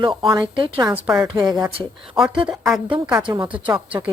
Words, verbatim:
অনেকটাই ট্রান্সপারেন্ট হয়ে গেছে, অর্থাৎ একদম কাচের মতো চকচকে।